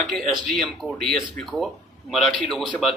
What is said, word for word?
के एसडीएम को, डीएसपी को मराठी लोगों से बात